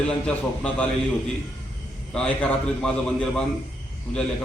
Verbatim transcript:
वडिलांच्या स्वप्नात आलेली होती का एका रात्रीत माझं मंदिर बांध तुझ्या लेकरांना